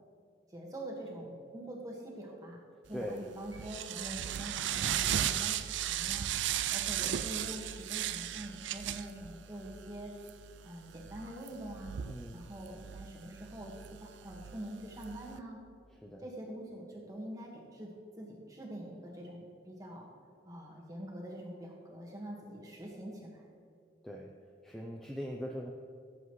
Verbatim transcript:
节奏的这种工作作息表吧。对。比方说前面时间长，包括有一些时间像你说的那种做一些呃简单的运动啊，嗯、然后在什么时候出发呃出门去上班啊，是的，这些东西我是都应该给制自己制定一个这种比较呃严格的这种表格，先让自己实行起来。对，是你制定一个这个